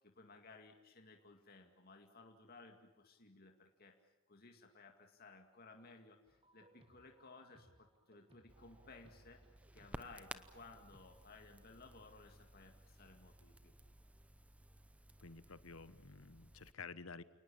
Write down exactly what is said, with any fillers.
che poi magari scende col tempo, ma di farlo durare il più possibile, perché così saprai apprezzare ancora meglio le piccole cose e soprattutto le tue ricompense che avrai per quando farai del bel lavoro, le saprai apprezzare molto di più. Quindi proprio mh, cercare di dare